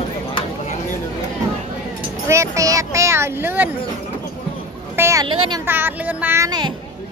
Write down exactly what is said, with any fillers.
về tè tè ở lươn tè ở lươn em ta ở lươn ba này